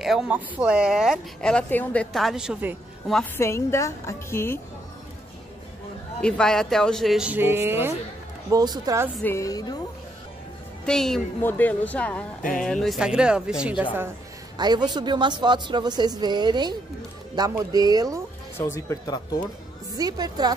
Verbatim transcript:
É uma flare, ela tem um detalhe, deixa eu ver, uma fenda aqui e vai até o G G, bolso traseiro. Bolso traseiro. Tem modelo já tem, é, no Instagram tem, vestindo tem essa? Aí eu vou subir umas fotos para vocês verem da modelo. Esse é o zíper trator. Zíper trator.